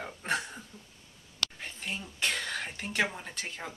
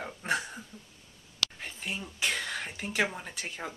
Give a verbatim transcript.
I think I think I want to take out